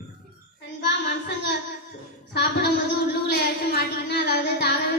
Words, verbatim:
சாப்பிடும் போது உள்ளுக்குள்ள ஏதாச்சும் மாட்டிக்கினா அதாவது தாக